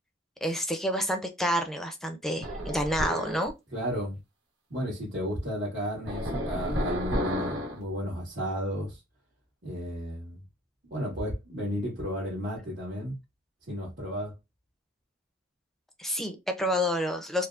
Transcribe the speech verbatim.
este, que hay bastante carne, bastante ganado, ¿no? Claro. Bueno, y si te gusta la carne, eso acá hay muy buenos, muy buenos asados. Eh, bueno, puedes venir y probar el mate también, si no has probado. Sí, he probado los, los